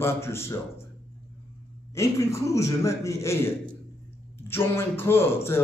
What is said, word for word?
about yourself. In conclusion, let me add, join clubs that